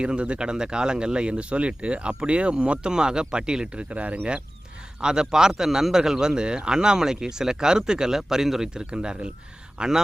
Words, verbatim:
இருந்தது கடந்த காலங்களில் என்று சொல்லிட்டு அப்படியே மொத்தமாக பட்டியலிட்டு இருக்கிறாருங்க. அதை பார்த்த நண்பர்கள் வந்து அண்ணாமலைக்கு சில கருத்துக்களை பரிந்துரைத்திருக்கின்றார்கள். அண்ணா